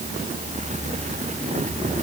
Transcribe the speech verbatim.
(no speech)